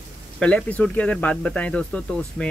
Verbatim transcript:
पहले एपिसोड की अगर बात बताएं दोस्तों तो उसमें